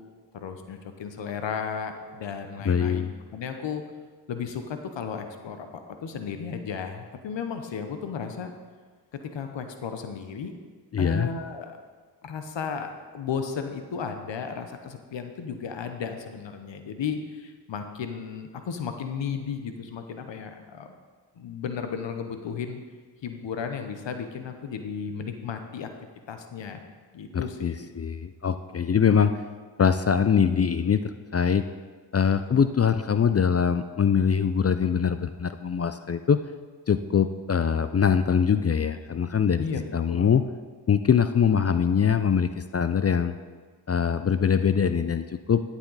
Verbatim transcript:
terus nyocokin selera dan lain-lain. Baik. Makanya aku lebih suka tuh kalau explore apa-apa tuh sendiri aja. Tapi memang sih aku tuh ngerasa ketika aku explore sendiri, Iya. eee, rasa bosen itu ada, rasa kesepian itu juga ada sebenarnya. Jadi makin aku semakin needy gitu, semakin apa ya, eee, bener-bener ngebutuhin hiburan yang bisa bikin aku jadi menikmati aktivitasnya, gitu Ngerti sih. sih. Oke, jadi memang perasaan needy ini terkait, eee, kebutuhan kamu dalam memilih hiburan yang benar-benar memuaskan itu cukup, eee, menantang juga ya. Karena kan dari Iya sisi betul. kamu, mungkin aku memahaminya memiliki standar yang, eee, berbeda-beda nih dan cukup